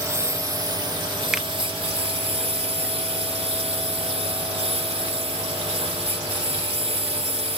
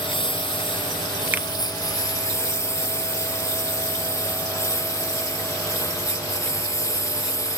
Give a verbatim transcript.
(no speech)